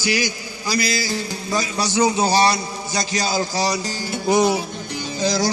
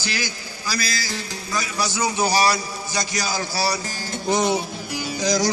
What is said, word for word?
أمي مظلوم دوغان زكية القان و